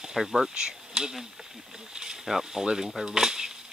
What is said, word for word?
Paper birch. Living paper birch. Yep, a living paper birch.